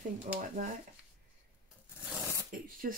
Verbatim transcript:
think like that. It's just